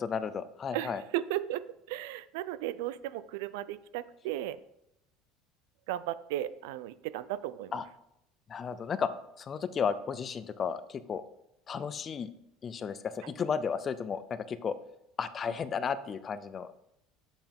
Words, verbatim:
となると、はいはい。なので、どうしても車で行きたくて、頑張って、あの、行ってたんだと思います。あ、なるほど。なんか、その時はご自身とかは結構楽しい印象ですか？その行くまでは、それともなんか結構、あ、大変だなっていう感じの